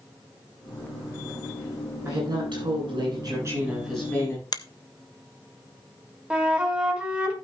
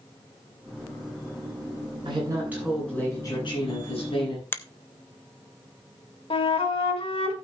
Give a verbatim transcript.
I had not told Lady Georgina of his fate.